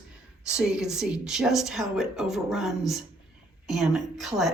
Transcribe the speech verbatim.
So you can see just how it overruns and collects.